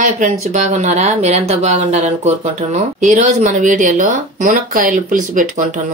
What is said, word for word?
Hi friends, బాగున్నారా? మీరంతా బాగుండాలని కోరుకుంటున్నాను. ఈ రోజు మన వీడియోలో మునక్కాయలు పులుసు పెట్టుకుంటాను.